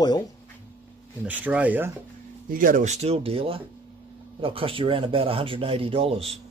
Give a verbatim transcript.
oil in Australia, you go to a steel dealer, it'll cost you around about one hundred and eighty dollars.